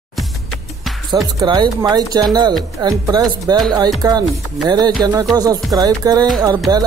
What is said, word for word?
Subscribe my channel and press bell icon. मेरे channel को subscribe करें और बेल